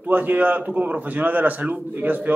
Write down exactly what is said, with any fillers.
Tú, has llegado, tú como profesional de la salud, que has estudiado